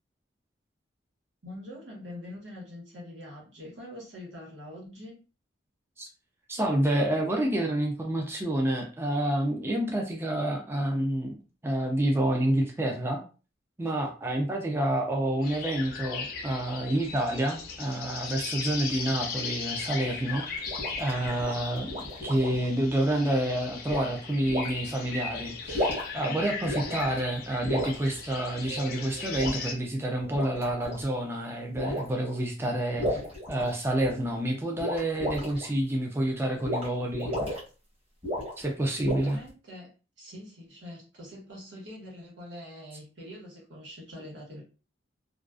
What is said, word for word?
Buongiorno e benvenuto in agenzia di viaggi. Come posso aiutarla oggi? Salve, eh, vorrei chiedere un'informazione. Ehm, io in pratica ehm, eh, vivo in Inghilterra, ma eh, in pratica ho un evento eh, in Italia, eh, verso zone di Napoli e Salerno, eh, che do- dovrei andare a trovare alcuni miei familiari. Eh, vorrei approfittare eh, di, di questa- diciamo, di questo evento per visitare un po' la, la- la zona e beh, volevo visitare eh, Salerno. Mi può dare dei consigli? Mi può aiutare con i voli, se è possibile? Sicuramente sì, sì, certo. Se posso chiederle qual è il periodo, se conosce già le date.